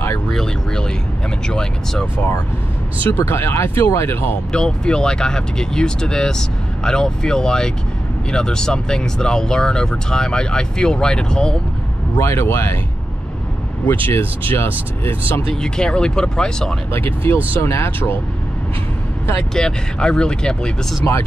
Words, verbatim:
I really, really am enjoying it so far. Super, I feel right at home. Don't feel like I have to get used to this. I don't feel like, you know, there's some things that I'll learn over time. I, I feel right at home right away, which is just, it's something you can't really put a price on it. Like, it feels so natural. I can't, I really can't believe this is my